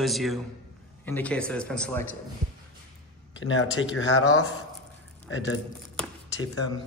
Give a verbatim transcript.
as you indicates that it's been selected. You can now take your hat off and to tape them